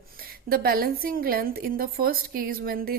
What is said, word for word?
The balancing length in the first case, when they